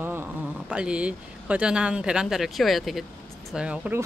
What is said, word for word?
어, 빨리 건전한 베란다를 키워야 되겠어요. 그리고